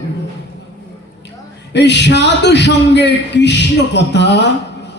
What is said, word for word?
এই সাধু সঙ্গে কৃষ্ণ কথা